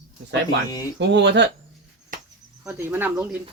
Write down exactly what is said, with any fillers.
ใส่บาทผู้ผู้มาเถอะพอดีมานำลงดิน